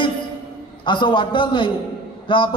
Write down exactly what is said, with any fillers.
असं वाटणार नाही का